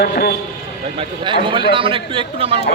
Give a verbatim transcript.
মোবাইলটা নামান একটু একটু নামান